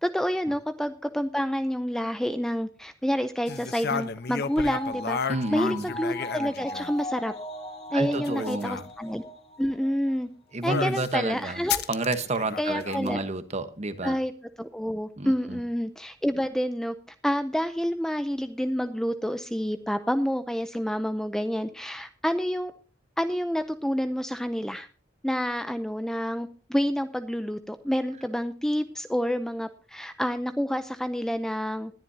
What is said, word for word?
Totoo 'yun 'no, kapag Kapampangan yung lahi ng kunyari is kahit sa side ng Desisyon, and me opening up magulang a 'di ba, large mahilig Mm. Monster magluto Mega talaga Energy at saka drink. masarap. Ay Ayun yung totoo. nakita ko sa kanila, mm. Ay Ibang-iba gano'n pala. talaga, pang-restaurant Kaya talaga yung pala. mga luto, 'di ba? Ay totoo, Mm. mm. Iba din 'no. Ah, dahil mahilig din magluto si papa mo o kaya si mama mo ganiyan, ano yung ano yung natutunan mo sa kanila na ano, ng way ng pagluluto? Meron ka bang tips or mga, ah, nakuha sa kanila ng